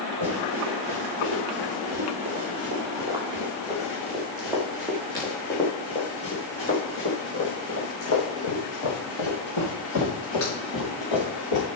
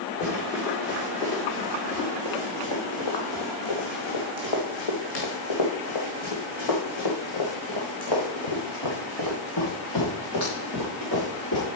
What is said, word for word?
(no speech)